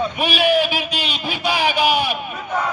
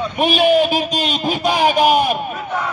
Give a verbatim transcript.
मूल्य बिनती फिर्ता गर